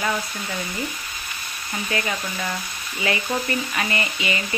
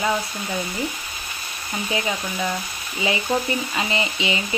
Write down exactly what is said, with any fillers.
చాలా వస్తుంటుందండి. అంతేకాకుండా లైకోపిన్ అనే యాంటీ